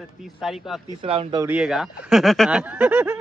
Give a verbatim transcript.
तीस तारीख को आप तीस राउंड दौड़िएगा।